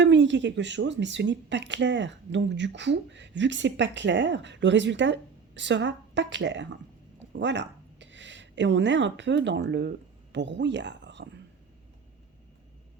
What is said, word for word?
communiquer quelque chose, mais ce n'est pas clair. Donc du coup, vu que c'est pas clair, le résultat sera pas clair. Voilà. Et on est un peu dans le brouillard.